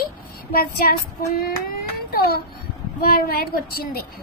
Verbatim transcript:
Bus చేసుకుంటూ వాళ్ళ మీదకి వచ్చింది.